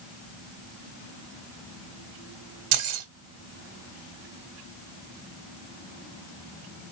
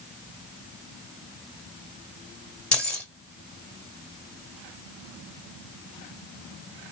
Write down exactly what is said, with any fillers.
(no speech)